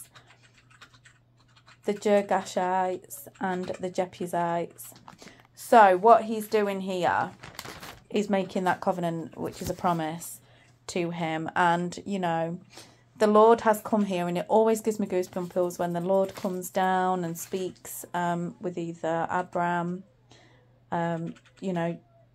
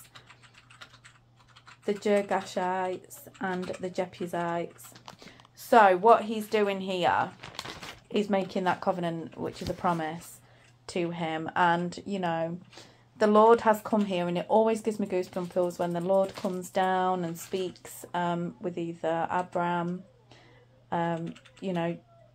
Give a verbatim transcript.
the Girgashites and the Jebusites. So what he's doing here is making that covenant, which is a promise to him. And, you know, the Lord has come here, and it always gives me goosebumps feels when the Lord comes down and speaks um, with either Abraham, um, you know,